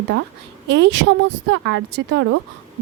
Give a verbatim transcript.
এই সমস্ত আর্যিতর